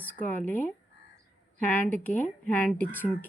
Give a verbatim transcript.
తీసుకోవాలి హ్యాండ్కి హ్యాండ్ టిచ్చింగ్కి.